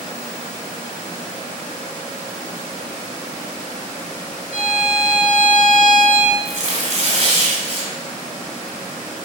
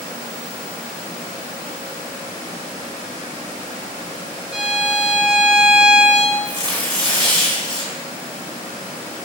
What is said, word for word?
(no speech)